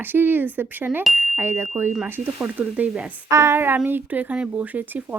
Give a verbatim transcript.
মাসির রিসেপশনে। আর দেখো এই মাসি তো ফটো তুলতেই ব্যস্ত, আর আমি একটু এখানে বসেছি